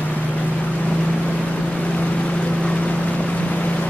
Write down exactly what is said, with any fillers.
(no speech)